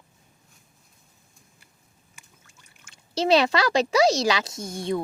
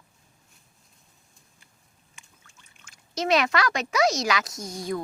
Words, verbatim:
อีแม่ฟ้าไปเตออีหลาขี่อยู่